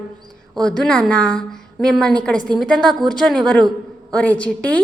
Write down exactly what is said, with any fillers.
వద్దు నాన్న, మిమ్మల్ని ఇక్కడ స్థిమితంగా కూర్చోనివ్వరు. ఒరే చిట్టి,